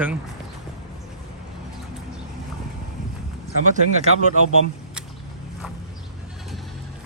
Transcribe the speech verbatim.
ถึงคำว่าถึงกับครับรถเอาบอม